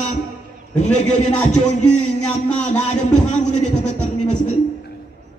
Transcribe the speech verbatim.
እነገሌ ናቸው እንጂ እኛማ ለዓለም ብርሃን ሆነን የተፈጠርን ይመስል